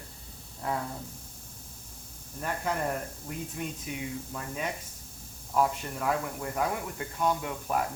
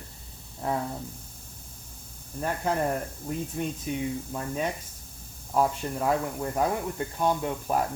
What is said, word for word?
Um, and that kind of leads me to my next option that I went with. I went with the Combo Platinum.